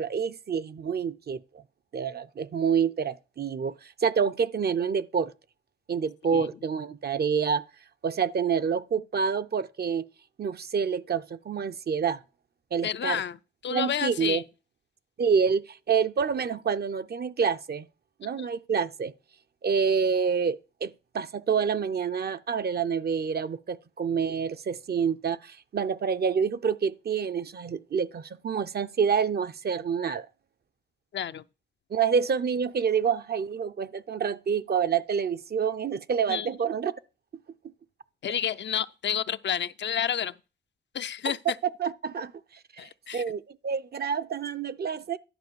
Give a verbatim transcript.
Y sí, es muy inquieto, de verdad, es muy hiperactivo. O sea, tengo que tenerlo en deporte, en deporte o en tarea. O sea, tenerlo ocupado porque, no sé, le causa como ansiedad. El estar ¿Verdad? ¿Tú lo ves tranquilo. así? Sí, él, él por lo menos cuando no tiene clase, no, no hay clase, eh, eh, pasa toda la mañana, abre la nevera, busca qué comer, se sienta, anda para allá. Yo digo, pero ¿qué tiene? O sea, le causa como esa ansiedad el no hacer nada. Claro. No es de esos niños que yo digo, ay, hijo, cuéstate un ratico a ver la televisión y no te levantes por un rato. Enrique, no, tengo otros planes. Claro que no. Sí, ¿y qué grado estás dando clase?